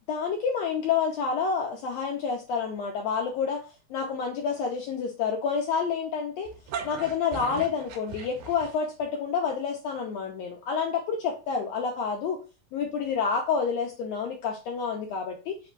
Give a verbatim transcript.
దానికి మా ఇంట్లో వాళ్ళు చాలా సహాయం చేస్తారనమాట. వాళ్ళు కూడా నాకు మంచిగా సజెషన్స్ ఇస్తారు. కొన్నిసార్లేంటంటే నాకేదైనా రాలేదనుకోండి, ఎక్కువ ఎఫర్ట్స్ పెట్టకుండా వదిలేస్తాననమాట నేను. అలాంటప్పుడు చెప్తారు, "అలా కాదు, నువ్విప్పుడు ఇది రాక వదిలేస్తున్నావు. నీకు కష్టంగా ఉంది కాబట్టి,